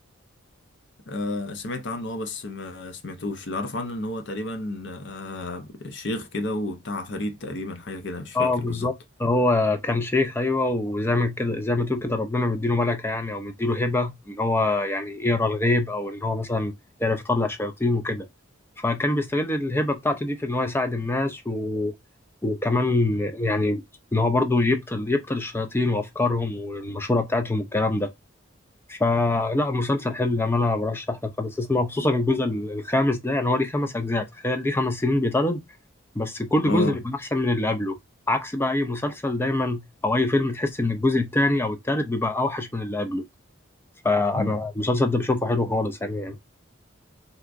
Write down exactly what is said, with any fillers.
آه سمعت عنه اه، بس ما سمعتوش. اللي اعرف عنه ان هو تقريبا آه شيخ كده وبتاع فريد تقريبا، حاجة كده مش اه فاكر بالظبط. بالظبط، هو كان شيخ ايوه، وزي ما كده زي ما تقول كده ربنا مديله ملكه يعني، او مديله هبه ان هو يعني يقرا الغيب، او ان هو مثلا يعرف يطلع شياطين وكده. فكان بيستغل الهبه بتاعته دي في ان هو يساعد الناس، و... وكمان يعني ان هو برضه يبطل يبطل الشياطين وافكارهم والمشوره بتاعتهم والكلام ده. فلا مسلسل حلو يعني، انا برشح لك خالص اسمه، خصوصا الجزء الخامس ده. يعني هو ليه خمس اجزاء، تخيل ليه خمس سنين بيتعرض، بس كل جزء اه. بيكون احسن من اللي قبله. عكس بقى اي مسلسل دايما او اي فيلم تحس ان الجزء الثاني او الثالث بيبقى اوحش من اللي قبله. فانا المسلسل ده بشوفه حلو خالص يعني, يعني.